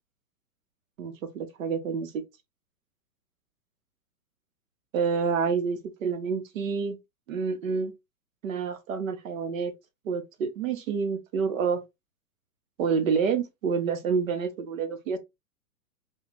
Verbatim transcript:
نشوف لك حاجة تانية يا ستي. آه عايزة يا ستي اللي انتي م-م. احنا اخترنا الحيوانات والط... ماشي الطيور اه والبلاد والأسامي البنات والولاد وفي